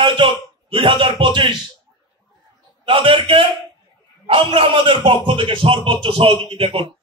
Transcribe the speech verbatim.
আয়োজন দুই হাজার পঁচিশ তাদেরকে আমরা আমাদের পক্ষ থেকে সর্বোচ্চ সহযোগিতা করব।